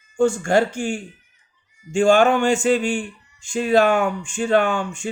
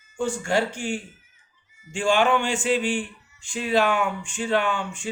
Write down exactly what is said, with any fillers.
उस घर की दीवारों में से भी श्री राम श्री राम श्री